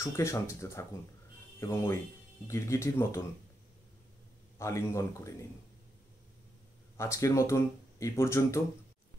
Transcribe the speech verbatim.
সুখে শান্তিতে থাকুন এবং ওই গিরগিটির মতন আলিঙ্গন করে নিন। আজকের মতন এই পর্যন্ত।